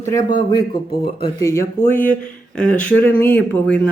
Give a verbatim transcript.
треба викопувати, якої ширини повинна